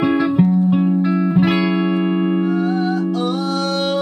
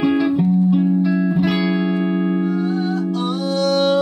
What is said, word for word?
(no speech)